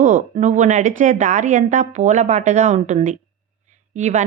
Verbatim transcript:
నువ్వు నడిచే దారి అంతా పూలబాటగా ఉంటుంది. ఇవన్నీ